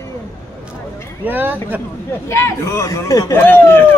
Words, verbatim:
Yes. Yes.